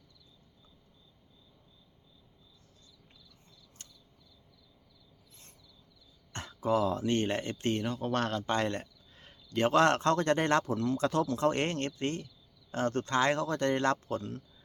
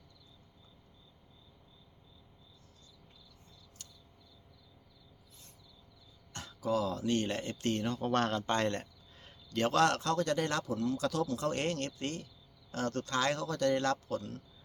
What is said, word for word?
ก็นี่แหละ เอฟ ซี เนาะก็ว่ากันไปแหละ เดี๋ยวก็เขาก็จะได้รับผลกระทบของเขาเอง เอฟ ซี เอ่อสุดท้ายเขาก็จะได้รับผล